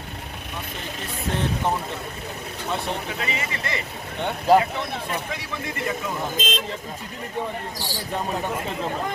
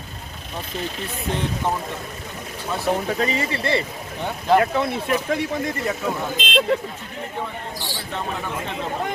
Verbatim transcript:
पाचशे एकतीस counter counter कधी येतील ते एकावन्न शेतकरी पण देतील एकावन्न